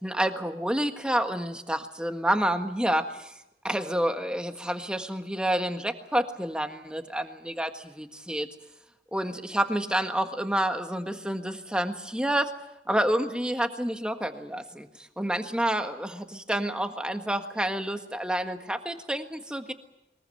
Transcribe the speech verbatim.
'N Alkoholiker und ich dachte: „Mama Mia, also, äh, jetzt habe ich ja schon wieder den Jackpot gelandet an Negativität.“ Und ich habe mich dann auch immer so 'n bisschen distanziert, aber irgendwie hat sie nicht locker gelassen. Und manchmal hatte ich dann auch einfach keine Lust, alleine 'n Kaffee trinken zu gehen.